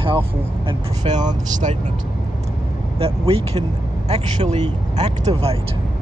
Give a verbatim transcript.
powerful and profound statement that we can actually activate